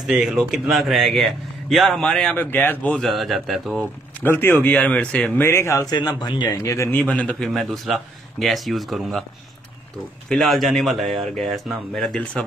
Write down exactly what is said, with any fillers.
देख लो कितना रह गया है यार। हमारे यहाँ पे गैस बहुत ज्यादा जाता है, तो गलती होगी यार मेरे से। मेरे ख्याल से ना बन जाएंगे, अगर नहीं बने तो फिर मैं दूसरा गैस यूज करूंगा। तो फिलहाल जाने वाला है यार गैस ना, मेरा दिल सब